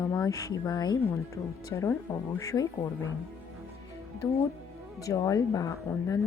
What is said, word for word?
নমঃ শিবায় মন্ত্র উচ্চারণ অবশ্যই করবেন। দুধ, জল বা অন্যান্য